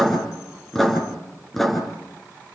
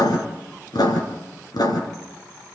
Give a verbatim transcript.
(no speech)